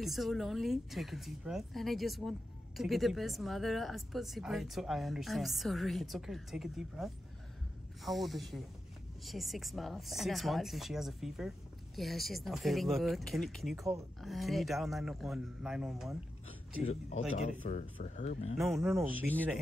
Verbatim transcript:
It's so lonely. Take a deep breath. And I just want to Take be the best breath. mother as possible. I, so, I understand. I'm sorry. It's okay. Take a deep breath. How old is she? She's six months. Six and a months half. And she has a fever? Yeah, she's not okay, feeling look, good. Can you can you call? Uh, can you dial nine one one? Do you, I'll like dial it for for her, man. No, no, no. She's we need to.